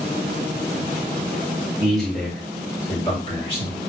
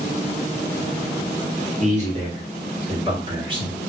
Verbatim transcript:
Easy there, said Bump Garrison.